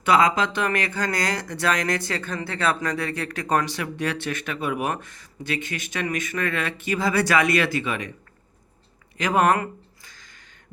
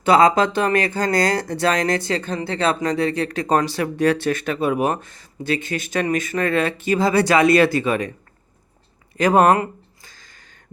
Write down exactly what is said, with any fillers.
তো আপাতত আমি এখানে যা এনেছি এখান থেকে আপনাদেরকে একটি কনসেপ্ট দেওয়ার চেষ্টা করব যে খ্রিস্টান মিশনারিরা কীভাবে জালিয়াতি করে এবং